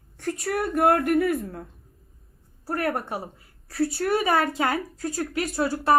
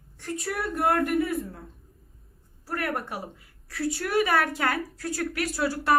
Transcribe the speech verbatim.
Küçüğü gördünüz mü? Buraya bakalım. Küçüğü derken küçük bir çocuktan